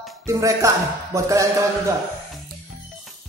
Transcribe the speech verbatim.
tim mereka nih buat kalian-kalian juga.